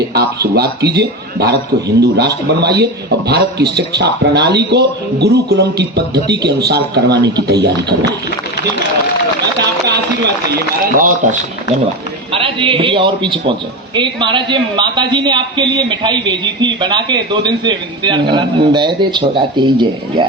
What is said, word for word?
आप शुरुआत कीजिए, भारत को हिंदू राष्ट्र बनवाइए और भारत की शिक्षा प्रणाली को गुरुकुलम की पद्धति के अनुसार करवाने की तैयारी करवाइए। आपका आशीर्वाद चाहिए महाराज। बहुत अच्छा, धन्यवाद महाराज। ये और पीछे पहुंचे एक महाराज, ये माता जी ने आपके लिए मिठाई भेजी थी बना के, दो दिन से इंतजार कर रहा था। दे दे छोड़ा तीजे।